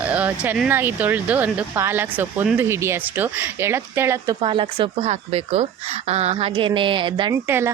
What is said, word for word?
ಚೆನ್ನಾಗಿ ತೊಳೆದು ಒಂದು ಪಾಲಕ್ ಸೊಪ್ಪು ಒಂದು ಹಿಡಿಯಷ್ಟು ಎಳತ್ತೆಳತ್ತು ಪಾಲಕ್ ಸೊಪ್ಪು ಹಾಕಬೇಕು. ಹಾಗೆಯೇ ದಂಟೆಲ್ಲ